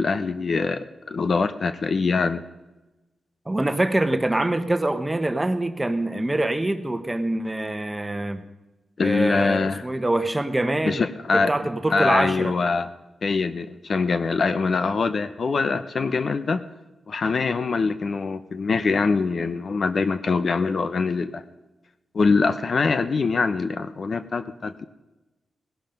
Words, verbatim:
الأهلي لو دورت هتلاقيه يعني. هو انا فاكر اللي كان عامل كذا اغنيه للاهلي كان امير عيد، وكان آه، آه، ال- اسمه ايه ده، وهشام مش جمال في بتاعه آه بطوله العاشره. أيوه، هي دي هشام جمال. أيوه، ما أنا هو ده هو ده هشام جمال ده وحماية هما اللي كانوا في دماغي، يعني إن هما دايما كانوا بيعملوا أغاني للأهلي. والأصل حماية قديم يعني، الأغنية بتاعته بتاعت